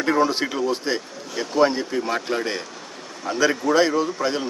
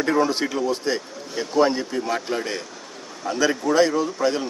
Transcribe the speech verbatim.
ఒకటి రెండు సీట్లు వస్తే ఎక్కువ అని చెప్పి మాట్లాడే అందరికి కూడా ఈరోజు ప్రజలు